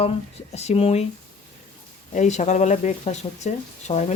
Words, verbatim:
সিমুই এই সকালবেলা ব্রেকফাস্ট হচ্ছে সবাই মিলে